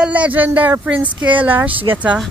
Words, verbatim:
The legendary Prince Kailash get a